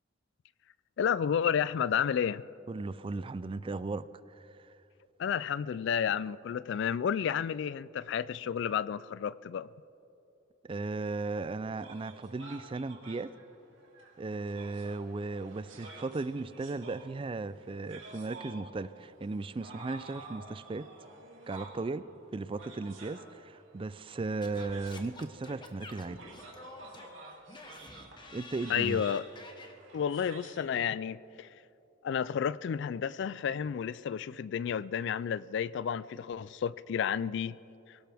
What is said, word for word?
ايه الاخبار يا احمد؟ عامل ايه؟ كله فل الحمد لله. انت ايه اخبارك؟ انا الحمد لله يا عم، كله تمام. قول لي عامل ايه انت في حياة الشغل بعد ما اتخرجت بقى؟ آه انا انا فاضل لي سنه امتياز. آه و- وبس الفتره دي بنشتغل بقى فيها في في مراكز مختلفه، يعني مش مسموح لنا نشتغل في مستشفيات كعلاج طبيعي في فتره الامتياز. بس آه ممكن تشتغل في مراكز عادي. انت ايه الدنيا؟ ايوه. والله بص، انا يعني انا اتخرجت من هندسة، فاهم، ولسه بشوف الدنيا قدامي عاملة ازاي. طبعا في تخصصات كتير عندي،